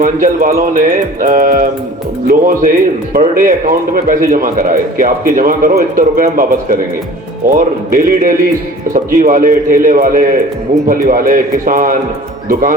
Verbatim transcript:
पूर्वांचल वालों ने लोगों से पर डे अकाउंट में पैसे जमा कराए कि आपके जमा करो, इतने रुपए हम वापस करेंगे। और डेली डेली सब्जी वाले, ठेले वाले, मूंगफली वाले, किसान, दुकान